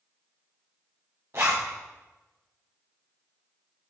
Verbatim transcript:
(no speech)